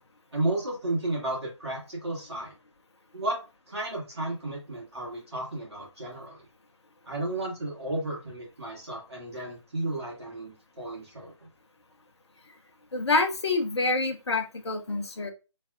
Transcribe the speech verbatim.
I'm also thinking about the practical side. What kind of time commitment are we talking about generally? I don't want to overcommit myself and then feel like I'm falling short. That's a very practical concern.